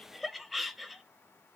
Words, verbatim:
(no speech)